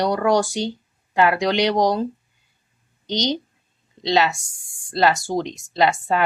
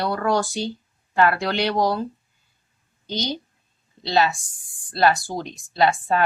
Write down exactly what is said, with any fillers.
Rosy, Tarde Olebón y las, las Uris, las